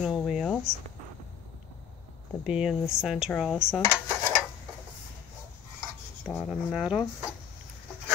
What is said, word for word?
wheels. The B in the center also. Bottom metal.